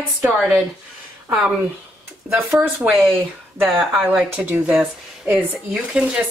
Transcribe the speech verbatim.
Started, um, the first way that I like to do this is you can just